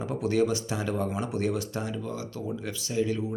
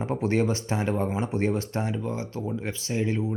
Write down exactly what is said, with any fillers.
അപ്പോൾ പുതിയ bus stand ഭാഗമാണ്. പുതിയ ബസ് സ്റ്റാൻഡ് ഭാഗത്തോട് ലെഫ്റ്റ് സൈഡിലൂടെ